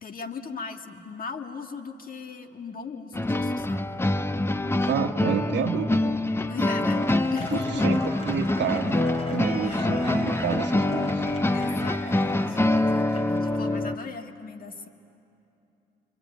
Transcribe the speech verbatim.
teria muito mais mau uso do que um bom uso da rede social. Ah, eu entendo. É, né? Sem comunicar e sem comunicar essas coisas. Exatamente. Mas adorei a recomendação.